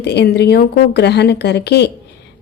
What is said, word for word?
इंद्रियों को ग्रहण करके